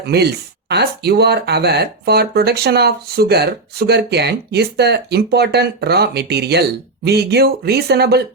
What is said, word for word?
mills. As you are aware, for production of sugar, sugarcane is the important raw material. We give reasonable